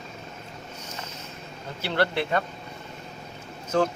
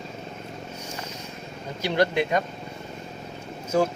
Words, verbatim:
น้ำจิ้มรสเด็ดครับสูตร